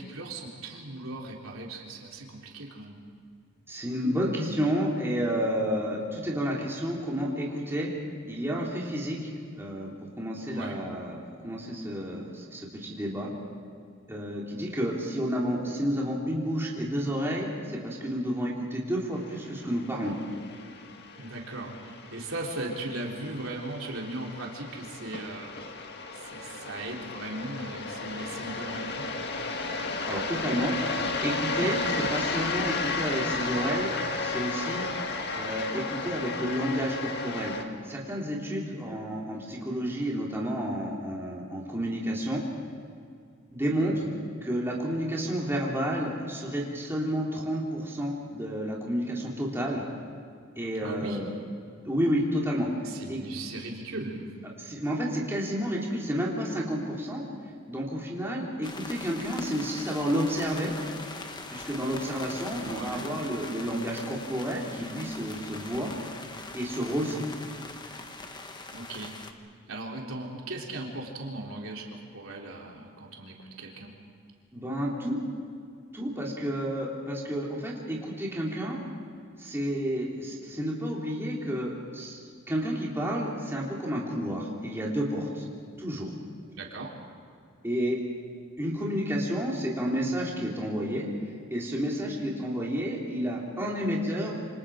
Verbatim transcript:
douleurs sans tout vouloir réparer? Parce que c'est assez compliqué quand même. C'est une bonne question et heu, tout est dans la question comment écouter. Il y a un fait physique, heu, pour commencer Ouais, la pour commencer ce ce ce petit débat, heu, qui dit que si on avons si nous avons une bouche et deux oreilles, c'est parce que nous devons écouter deux fois plus que ce que nous parlons. d'accord. Et ça ça tu l'as vu vraiment, tu l'as mis en pratique que c'est, heu, c'est ça aide vraiment, heu, c'est c'est une bonne méthode? Alors totalement, écouter, c'est pas seulement écouter avec ses oreilles, c'est aussi, heu, écouter avec le langage corporel. Certaines études en en psychologie et notamment en en en communication démontrent que la communication verbale serait seulement trente de la communication totale et Ah oui? heu oui, oui, totalement C'est et du c'est ridicule. ah, c'est mais en fait, c'est quasiment ridicule, c'est même pas cinquante. Donc au final, écouter quelqu'un, c'est aussi savoir l'observer, puisque dans l'observation, on va avoir le le langage corporel qui lui se se voit et se ressent. OK. Alors dans qu'est-ce qui est important dans le langage corporel, heu, quand on écoute quelqu'un? Ben, tout, tout parce que parce que en fait, écouter quelqu'un, c'est c'est c'est ne pas oublier que s quelqu'un qui parle, c'est un peu comme un couloir. Il y a deux portes, toujours D'accord. et une communication, c'est un message qui est envoyé et ce message qui est envoyé, il a un émetteur